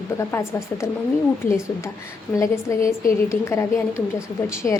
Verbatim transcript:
बघा पाच वाजता तर मग मी उठले सुद्धा. मग लगेच लगेच एडिटिंग करावी आणि तुमच्यासोबत शेअर